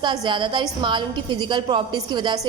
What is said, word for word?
का ज़्यादातर इस्तेमाल उनकी फ़िज़िकल प्रॉपर्टीज़ की वजह से